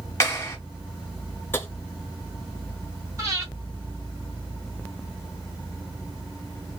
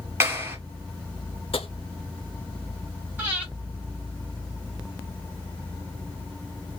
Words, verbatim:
(no speech)